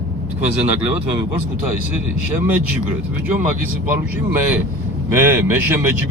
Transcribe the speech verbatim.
თქვენზე ნაკლებად მე მიყვარს ქუთაისი, შემეჯიბრეთ, ბიჭო, მაგის პალუში მე, მე, მე შემეჯიბრეთ.